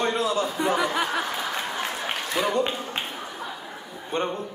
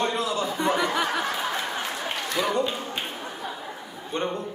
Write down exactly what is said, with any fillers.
일어나봐. 뭐라고? 뭐라고?